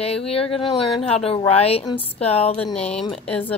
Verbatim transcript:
Today we are going to learn how to write and spell the name Isabella.